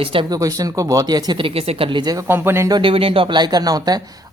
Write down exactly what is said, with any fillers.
इस टाइप के क्वेश्चन को बहुत ही अच्छे तरीके से कर लीजिएगा। कंपोनेंट और डिविडेंड अप्लाई करना होता है